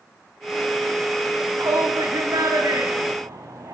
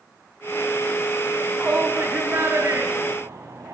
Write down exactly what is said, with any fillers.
(no speech)